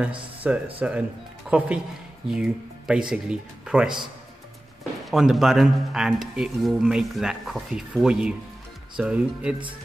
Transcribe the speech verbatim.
a certain coffee, you basically press on the button and it will make that coffee for you. So it's